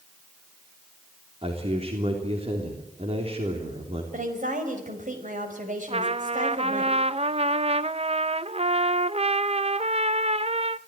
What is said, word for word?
I fear she might be offended, and I assured her of my... But anxiety to complete my observations stifled my...